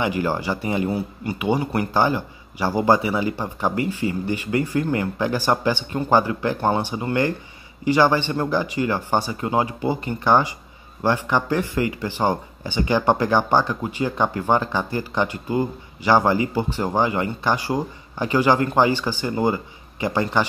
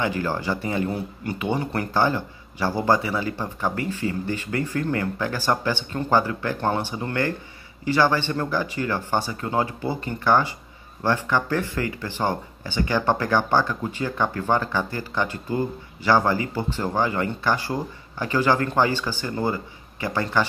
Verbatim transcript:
armadilha, ó, já tem ali um entorno com entalhe, ó, já vou batendo ali para ficar bem firme, deixo bem firme mesmo. Pega essa peça aqui, um quadripé com a lança no meio e já vai ser meu gatilho, ó. Faço aqui o nó de porco, encaixo, vai ficar perfeito, pessoal. Essa aqui é para pegar paca, cutia, capivara, cateto, catitu, javali, porco selvagem, ó, encaixou. Aqui eu já vim com a isca cenoura, que é para encaixar